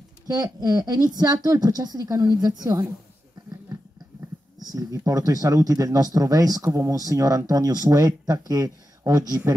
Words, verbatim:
che eh, è iniziato il processo di canonizzazione. Sì, vi porto i saluti del nostro vescovo, Monsignor Antonio Suetta, che oggi per